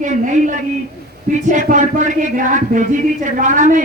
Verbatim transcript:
के नहीं लगी, पीछे पड़ पड़ के ग्रांट भेजी थी चटवाड़ा में,